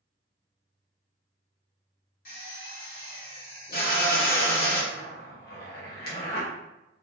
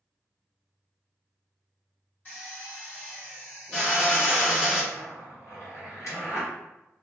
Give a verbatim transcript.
(no speech)